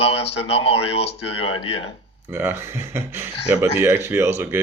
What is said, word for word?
long as the number was still your idea. Yeah, yeah, but he actually also gave